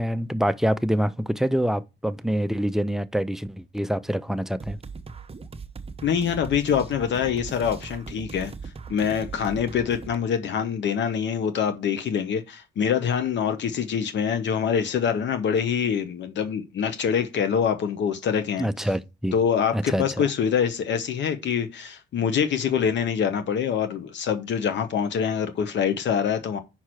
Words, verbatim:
And बाकी आपके दिमाग में कुछ है जो आप अपने रिलीजन या ट्रेडिशन के हिसाब से रखवाना चाहते हैं? नहीं यार, अभी जो आपने बताया ये सारा ऑप्शन ठीक है। मैं खाने पे तो इतना मुझे ध्यान देना नहीं है, वो तो आप देख ही लेंगे। मेरा ध्यान और किसी चीज में है। जो हमारे रिश्तेदार हैं ना, बड़े ही मतलब नकचढ़े कह लो आप उनको, उस तरह के हैं। अच्छा ठीक। तो आपके अच्छा पास कोई अच्छा। सुविधा ऐस- ऐसी है कि मुझे किसी को लेने नहीं जाना पड़े, और सब जो जहाँ पहुंच रहे हैं, अगर कोई फ्लाइट से आ रहा है तो वहाँ